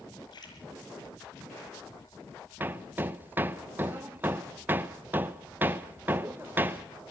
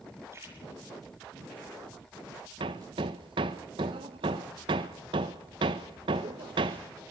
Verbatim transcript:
(no speech)